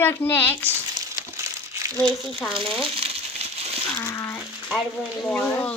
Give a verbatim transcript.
Back next. Lacey Thomas. Uh, Edwin Moore.